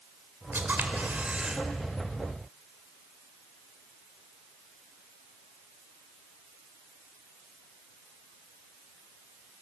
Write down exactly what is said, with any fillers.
(no speech)